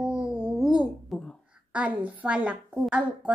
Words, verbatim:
Al-falaq.